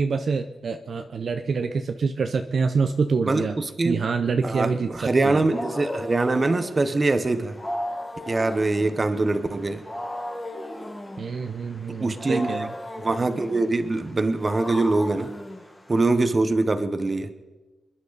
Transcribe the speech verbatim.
कि बस अ अ, लड़के-लड़के सब चीज़ कर सकते हैं, उसने उसको तोड़ दिया मतलब उसकी कि हाँ, लड़कियाँ भी जीत हाँ, सकती हरियाणा हैं। में जैसे हरियाणा में ना स्पेशली ऐसा ही था, कि यार ये काम तो लड़कों के हुँ, हुँ, तो हुँ, उस सही चीज़ कह रहे में हैं। वहाँ के जो रि बन वहाँ के जो लोग हैं ना, उन लोगों की सोच भी काफ़ी बदली है।